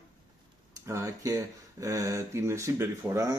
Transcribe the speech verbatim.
και ε, την συμπεριφορά